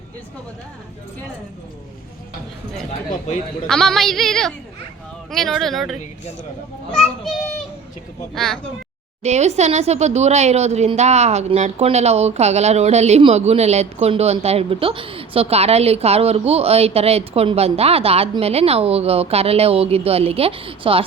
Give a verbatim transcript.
ಅಮ್ಮ ಅಮ್ಮ ಇರು ಇರು ಹಂಗೆ ನೋಡು ನೋಡ್ರಿ. ದೇವಸ್ಥಾನ ಸ್ವಲ್ಪ ದೂರ ಇರೋದ್ರಿಂದ ನಡ್ಕೊಂಡೆಲ್ಲ ಹೋಗೋಕ್ಕಾಗಲ್ಲ, ರೋಡಲ್ಲಿ ಮಗುನೆಲ್ಲ ಎತ್ಕೊಂಡು ಅಂತ ಹೇಳ್ಬಿಟ್ಟು ಸೊ ಕಾರಲ್ಲಿ ಕಾರ್ವರೆಗೂ ಈ ಥರ ಎತ್ಕೊಂಡು ಬಂದ. ಅದಾದಮೇಲೆ ನಾವು ಕಾರಲ್ಲೇ ಹೋಗಿದ್ದು ಅಲ್ಲಿಗೆ. ಸೊ